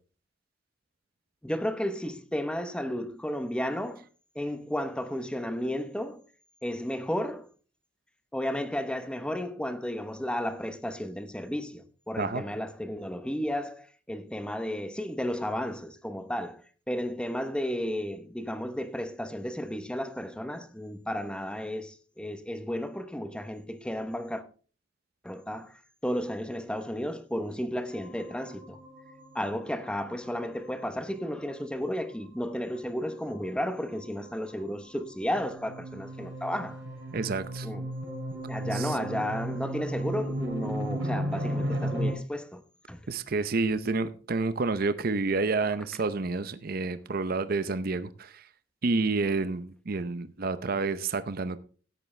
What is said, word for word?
Yo creo que el sistema de salud colombiano, en cuanto a funcionamiento, es mejor. Obviamente allá es mejor en cuanto, digamos, la, la prestación del servicio, por el Ajá. tema de las tecnologías, el tema de, sí, de los avances como tal, pero en temas de, digamos, de prestación de servicio a las personas, para nada es, es, es bueno, porque mucha gente queda en bancarrota todos los años en Estados Unidos por un simple accidente de tránsito. Algo que acá pues solamente puede pasar si tú no tienes un seguro, y aquí no tener un seguro es como muy raro, porque encima están los seguros subsidiados para personas que no trabajan. Exacto. Allá no, allá no tienes seguro, no, o sea, básicamente estás muy expuesto. Es que sí, yo tengo, tengo un conocido que vivía allá en Estados Unidos, eh, por los lados de San Diego, y él, y él la otra vez estaba contando